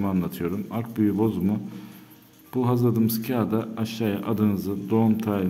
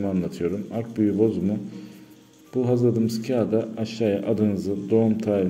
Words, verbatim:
anlatıyorum. Akbüyü bozumu. Bu hazırladığımız kağıda aşağıya adınızı, doğum tarihinizi